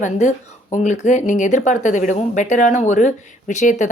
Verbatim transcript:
வந்து உங்களுக்கு நீங்கள் எதிர்பார்த்ததை விடவும் பெட்டரான ஒரு விஷயத்தை